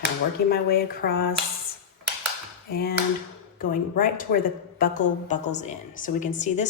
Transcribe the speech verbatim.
kind of working my way across and going right to where the buckle buckles in. So we can see this